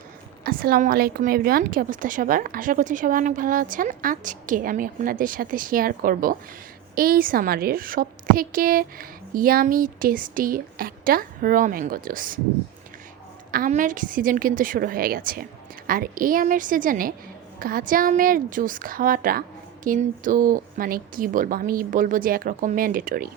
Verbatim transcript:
আসসালামু আলাইকুম এভরিওয়ান, কি অবস্থা সবার? আশা করছি সবাই অনেক ভালো আছেন। আজকে আমি আপনাদের সাথে শেয়ার করব এই সামারের সবথেকে ইয়ামি টেস্টি একটা র ম্যাঙ্গো জুস। আমের সিজন কিন্তু শুরু হয়ে গেছে, আর এই আমের সিজনে কাঁচা আমের জুস খাওয়াটা কিন্তু মানে কি বলবো, আমি বলবো যে একরকম ম্যান্ডেটরি।